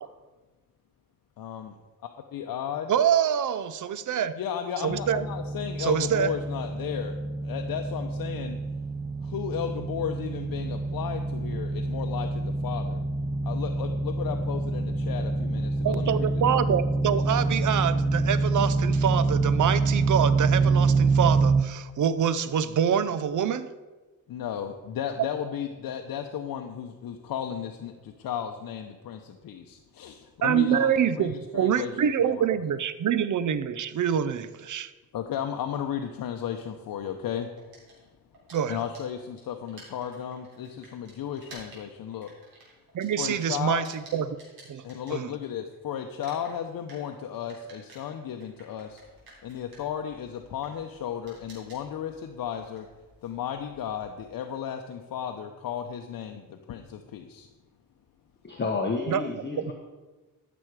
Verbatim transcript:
Um, I'd be odd. Oh, so it's there. Yeah, I mean, so I'm, it's not, there. I'm not saying so El Gabor is not there. That, that's what I'm saying. Who El Gabor is even being applied to here is more likely the Father. Uh, look, look, look what I posted in the chat a few minutes ago. So the Father, so Abi-Ad, the everlasting Father, the mighty God, the everlasting Father, was was born of a woman? No, that that would be that. That's the one who's who's calling this the child's name the Prince of Peace. Amazing. Read, read it all in English. Read it all in English. Read it all in English. Okay, I'm I'm gonna read the translation for you. Okay. Go ahead. And I'll show you some stuff from the Targum. This is from a Jewish translation. Look. Let me see this mighty God. Look, look at this. For a child has been born to us, a son given to us, and the authority is upon his shoulder, and the wondrous advisor, the mighty God, the everlasting Father, called his name the Prince of Peace. So he, he,